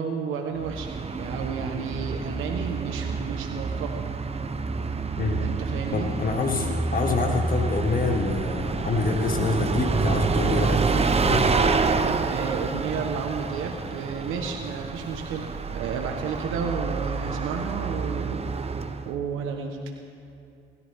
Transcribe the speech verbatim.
وأغاني وحشة أو يعني أغاني مش مش موفقة. أنت طب فاهمني؟ انا عاوز عاوز ابعت لك طب اغنيه لعمرو دياب لسه نازله جديد عاوز آه، أغنية لعمرو دياب، آه، ماشي مفيش مشكلة، آه، ابعتها لي كده واسمعها و- وهلغيك.